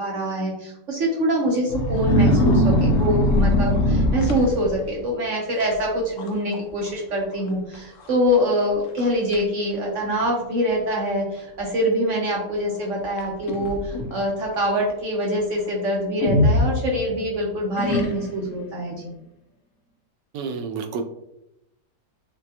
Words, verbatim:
आ रहा है, उससे थोड़ा मुझे सुकून महसूस हो के हो मतलब महसूस हो सके, तो मैं फिर ऐसा कुछ ढूँढने की कोशिश करती हूँ। तो अ, कह लीजिए कि अ, तनाव भी रहता है, अ, सिर भी मैंने आपको जैसे बताया कि वो अ, थकावट की वजह से सिर दर्द भी रहता है और शरीर भी बिल्कुल भारी महसूस होता है। जी। हुँ, बिल्कुल।